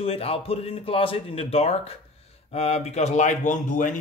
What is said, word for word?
it. I'll put it in the closet in the dark uh, because light won't do anything.